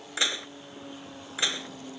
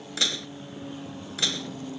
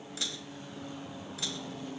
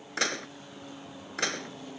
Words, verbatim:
(no speech)